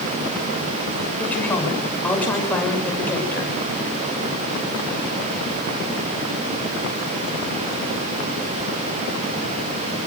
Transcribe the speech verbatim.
Picture forward. I'll try firing the projector.